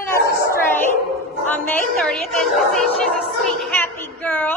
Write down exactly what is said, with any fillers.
As a stray on May thirtieth, as you can see, she's a sweet, happy girl.